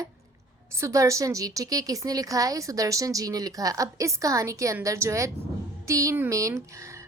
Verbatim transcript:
सुदर्शन जी, ठीक है। किसने लिखा है? सुदर्शन जी ने लिखा है। अब इस कहानी के अंदर जो है तीन मेन